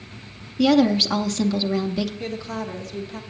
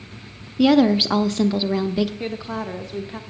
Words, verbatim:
The others all assembled around Biggie. Hear the clatter as we pass.